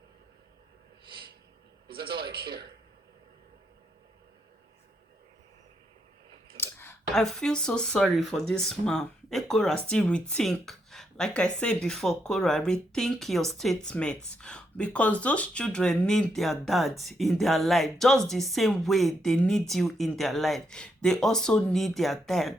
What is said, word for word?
Because that's all I care. I feel so sorry for this man. Hey, Korra, still rethink. Like I said before, Korra, rethink your statements, because those children need their dad in their life just the same way they need you in their life. They also need their dad